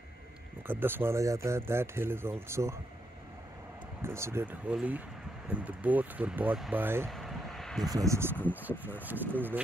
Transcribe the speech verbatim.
मुकद्दस माना जाता है. That hill is also considered holy, and the both were bought by the Franciscans. So Franciscans